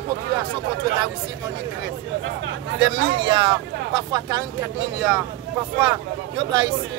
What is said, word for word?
population contre la Russie en Ukraine. Des milliards, parfois quarante-quatre milliards, parfois, il y a ici